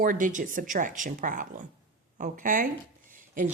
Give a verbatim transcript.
four digit subtraction problem. Okay.